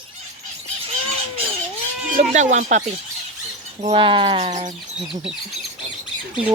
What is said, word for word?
Look daw one puppy. Wow.